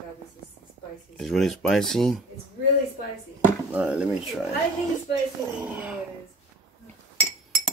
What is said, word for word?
God, this is spicy. It's really spicy? It's really spicy. Alright, let me try it. I think it's spicy than you know it is.